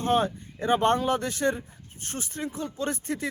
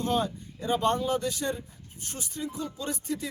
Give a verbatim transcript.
হয়, এরা বাংলাদেশের সুশৃঙ্খল পরিস্থিতি